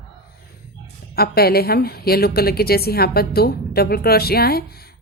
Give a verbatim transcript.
अब पहले हम येलो कलर के जैसे यहाँ पर दो डबल क्रोशिया हैं,